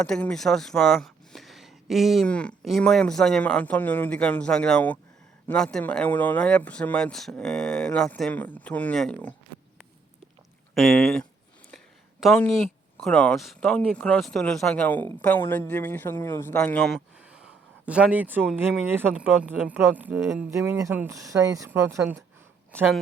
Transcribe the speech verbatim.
Na tych mistrzostwach i, i moim zdaniem Antonio Rudiger zagrał na tym Euro najlepszy mecz yy, na tym turnieju. Yy, Toni Kroos. Toni Kroos, który zagrał pełne dziewięćdziesiąt minut z Danią, zaliczył dziewięćdziesiąt procent, dziewięćdziesiąt sześć procent